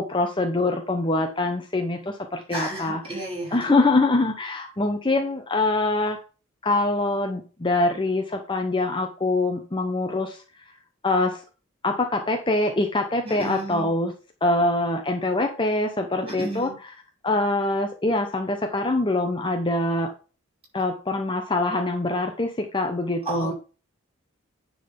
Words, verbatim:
Prosedur pembuatan SIM itu seperti apa. Iya iya. Mungkin, eee, kalau dari sepanjang aku mengurus, eee, s apa, KTP, iktp Mhm. atau, s eee, NPWP seperti itu, Mhm. eee, iya sampai sekarang belum ada, eee, permasalahan yang berarti sih Kak, begitu. Oh.